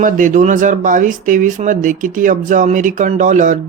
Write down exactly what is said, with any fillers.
मध्ये दोन हजार बावीस तेवीस मध्ये किती अब्ज अमेरिकन डॉलर